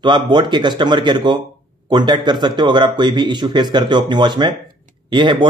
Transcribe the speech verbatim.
तो आप बोट के कस्टमर केयर को कॉन्टैक्ट कर सकते हो अगर आप कोई भी इश्यू फेस करते हो अपनी वॉच में। यह है बोट